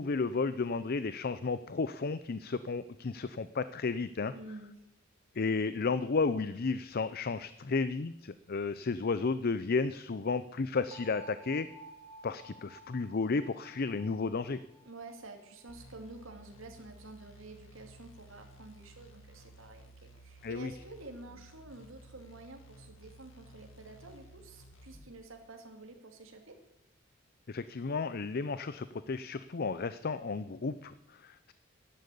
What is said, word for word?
le vol demanderait des changements profonds qui ne se font, qui ne se font pas très vite. Hein. Et l'endroit où ils vivent change très vite. Euh, ces oiseaux deviennent souvent plus faciles à attaquer parce qu'ils ne peuvent plus voler pour fuir les nouveaux dangers. Ouais, ça a du sens. Comme nous, quand on se blesse, on a besoin de rééducation pour apprendre des choses, donc c'est pareil. Okay. Et, Et oui. Est-ce que les manchots ont d'autres moyens pour se défendre contre les prédateurs, du coup, puisqu'ils ne savent pas s'envoler pour s'échapper? Effectivement, les manchots se protègent surtout en restant en groupe.